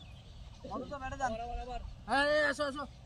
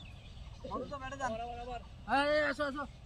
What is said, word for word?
ঘরে তো বেটা যান। আরে আসো আসো।